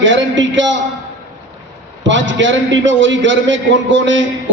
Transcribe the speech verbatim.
guarantee का पांच guarantee में वही घर में कौन कौन है